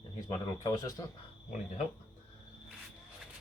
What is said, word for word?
He's my little co-assistant. Wanting to help.